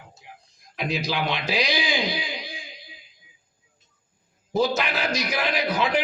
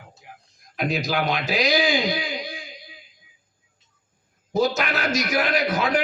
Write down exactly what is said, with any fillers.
અને એટલા માટે પોતાના દીકરાને ખોડે